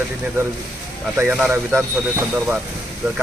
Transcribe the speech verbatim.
जर आता येणाऱ्या विधानसभेसंदर्भात जर